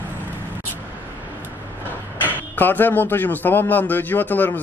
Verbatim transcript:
Kartel montajımız tamamlandı. Civatalarımız